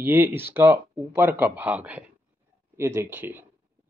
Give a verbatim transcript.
ये इसका ऊपर का भाग है, ये देखिए